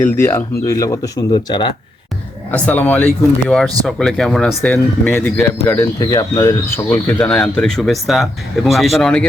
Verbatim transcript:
Healthy আলহামদুলিল্লাহ কত সুন্দর চারা। আসসালামু আলাইকুম ভিউয়ার্স, সকলে কেমন আছেন? মেহেদি গ্র্যাপ গার্ডেন থেকে আপনাদের সকলকে জানাই আন্তরিক শুভেচ্ছা। এবং আপনারা অনেকে